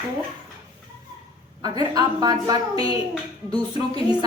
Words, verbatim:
तो अगर आप बात बात पे दूसरों के हिसाब